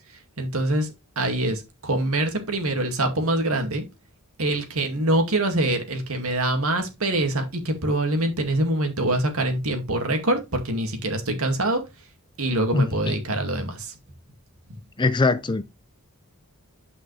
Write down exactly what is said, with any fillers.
Entonces ahí es comerse primero el sapo más grande, el que no quiero hacer, el que me da más pereza y que probablemente en ese momento voy a sacar en tiempo récord porque ni siquiera estoy cansado y luego me puedo dedicar a lo demás. Exacto.